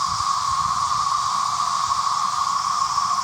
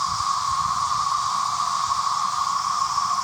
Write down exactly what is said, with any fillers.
(no speech)